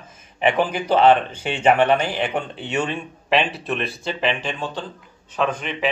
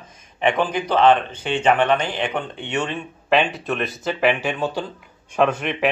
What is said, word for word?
এখন কিন্তু আর সেই ঝামেলা নেই, এখন ইউরিন প্যান্ট চলে এসেছে, প্যান্টের মতন সরাসরি